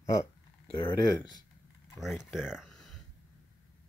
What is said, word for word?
Oh, there it is, right there.